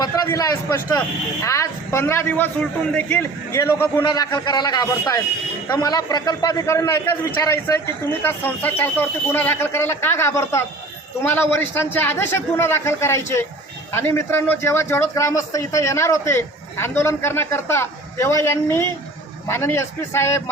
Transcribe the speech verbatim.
पत्र दिलं आहे स्पष्ट. आज पंधरा दिवस उलटून देखील हे लोक गुन्हा दाखल करायला घाबरतायत. तर मला प्रकल्पाधिकाऱ्यांना एकच विचारायचं आहे की तुम्ही त्या संस्था चालकावरती गुन्हा दाखल करायला का घाबरतात? तुम्हाला वरिष्ठांचे आदेश आहेत गुन्हा दाखल करायचे. आणि मित्रांनो, जेव्हा जळोद ग्रामस्थ इथं येणार होते आंदोलन करण्याकरता, तेव्हा यांनी माननीय एस पी साहेब